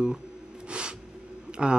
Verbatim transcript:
um,